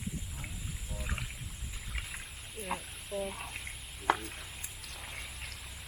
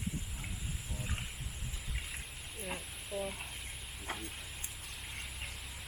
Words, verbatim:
พอ